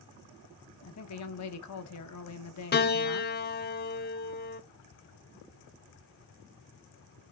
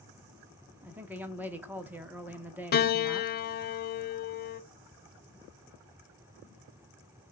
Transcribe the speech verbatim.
I think a young lady called here early in the day, did she not?